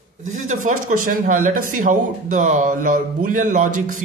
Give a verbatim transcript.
This is the first question. Uh, let us see how the lo- Boolean logic